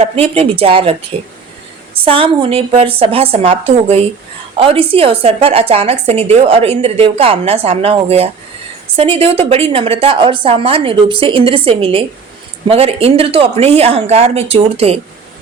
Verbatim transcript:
अपने अपने विचार रखे। शाम होने पर सभा समाप्त हो गई और इसी अवसर पर अचानक शनिदेव और इंद्रदेव का आमना सामना हो गया। शनिदेव तो बड़ी नम्रता और सामान्य रूप से इंद्र से मिले, मगर इंद्र तो अपने ही अहंकार में चूर थे।